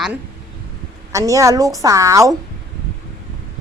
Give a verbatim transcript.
อันนี้ลูกสาว